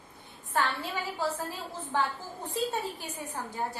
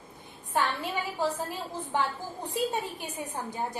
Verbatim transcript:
सामने वाले पर्सन ने उस बात को उसी तरीके से समझा